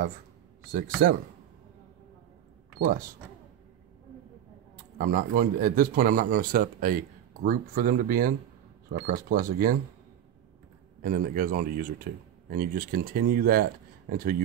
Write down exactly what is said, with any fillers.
five, six, seven. Plus, I'm not going to, at this point, I'm not going to set up a group for them to be in. So I press plus again, and then it goes on to user two. And you just continue that until you